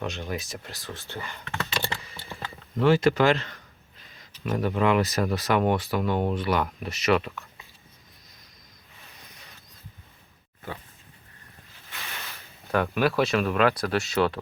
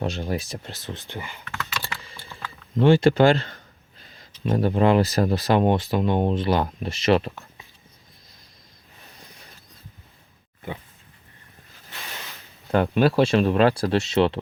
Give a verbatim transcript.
Теж листя присутствує. Ну і тепер ми добралися до самого основного узла, до щоток. Так, так ми хочемо добратися до щоток.